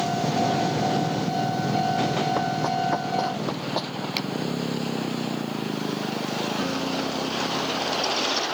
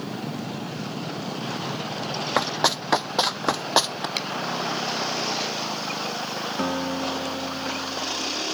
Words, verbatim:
(no speech)